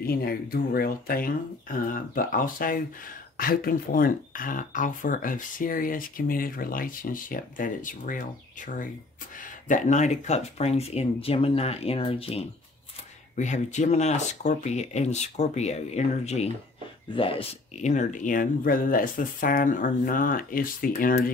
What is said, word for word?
you know, the real thing, uh, but also hoping for an uh, offer of serious, committed relationship that is real, true. That Knight of Cups brings in Gemini energy. We have Gemini, Scorpio, and Scorpio energy that's entered in. Whether that's the sign or not, it's the energy